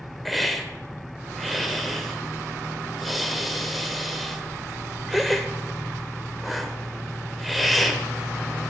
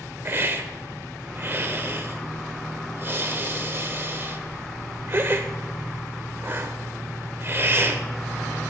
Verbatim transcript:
(no speech)